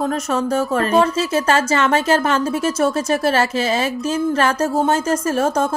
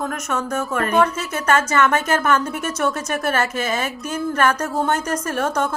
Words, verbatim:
কোনো সন্দেহ করে পর থেকে তার জামাইকে আর বান্ধবীকে চোখে চোখে রাখে। একদিন রাতে ঘুমাইতেছিল, তখন